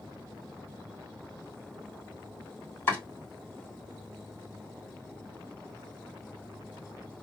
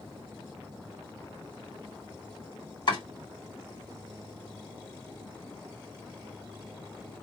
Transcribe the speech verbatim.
(no speech)